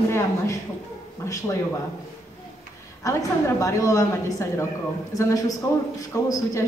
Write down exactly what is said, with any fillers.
Andrea Maš- Mašlejová. Alexandra Barilová má desať rokov. Za našu školu, školu súťaží